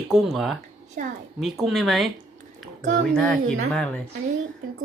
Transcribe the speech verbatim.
กุ้งเหรอใช่มีกุ้งได้ไหมก็น่ากินมากเลยอันนี้เป็น